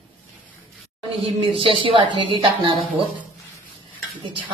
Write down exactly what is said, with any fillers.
ही मिरची अशी वाटलेली टाकणार आहोत. ती छान